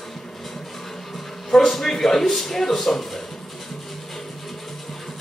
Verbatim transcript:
First review, are you scared of something?